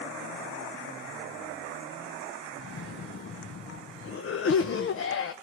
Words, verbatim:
(no speech)